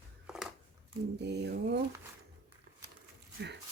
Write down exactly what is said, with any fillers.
인데요.